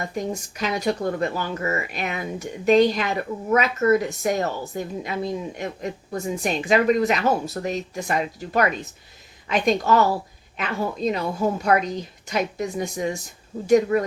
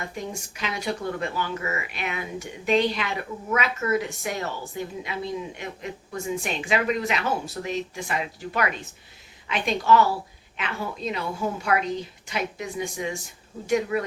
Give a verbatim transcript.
things kind of took a little bit longer, and they had record sales. They've, I mean, it, it was insane because everybody was at home, so they decided to do parties. I think all at home, you know, home party type businesses who did really